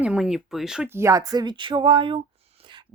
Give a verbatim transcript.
Мені пишуть, я це відчуваю.